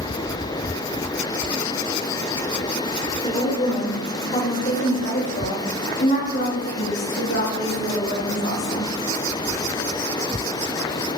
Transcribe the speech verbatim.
God has taken care of love, and that love is the God is the Lord and awesome.